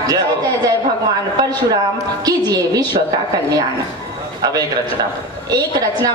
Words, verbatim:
जय हो। जय जय भगवान परशुराम, कीजिए विश्व का कल्याण। अब एक रचना एक रचना